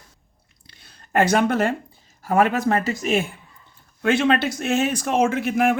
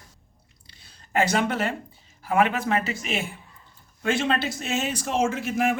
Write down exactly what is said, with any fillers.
example है, हमारे पास matrix A है, वही जो मैट्रिक्स ए है इसका ऑर्डर कितना है